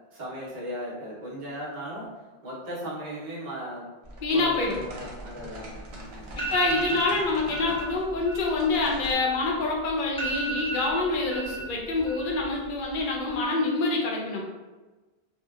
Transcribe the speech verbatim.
சமையல் சரியா இருக்காது. கொஞ்ச நேரம்னாலும் மொத்த சமையலுமே வீணா போயிடும். இப்போ இதனால நமக்கு என்ன ஆகும், கொஞ்சம் வந்து அந்த மனக்குழப்பங்கள் நீங்கி கவனம் வைக்கும்போது நமக்கு வந்து நம்ம மன நிம்மதி கிடைக்கணும்.